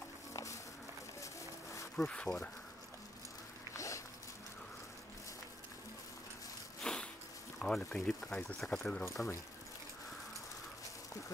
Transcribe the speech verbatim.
por fora. Olha, tem vitrais nessa catedral também.